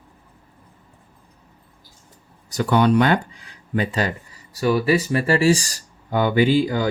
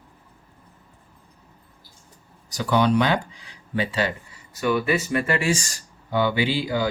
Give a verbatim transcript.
so con map method. So this method is uh, very uh,